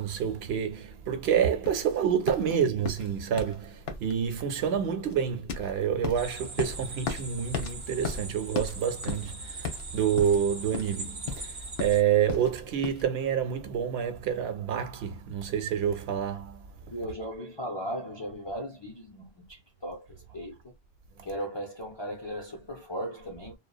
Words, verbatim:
não sei o quê, porque é pra ser uma luta mesmo, assim, sabe? E funciona muito bem, cara. Eu, eu acho pessoalmente muito, muito interessante. Eu gosto bastante do, do anime. É, outro que também era muito bom uma época era Baki. Não sei se você já ouviu falar. Eu já ouvi falar, eu já vi vários vídeos no, no TikTok a respeito. Que era, parece que é um cara que ele era super forte também.